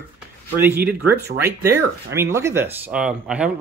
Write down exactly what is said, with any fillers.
for the heated grips right there. I mean, look at this. Um, I haven't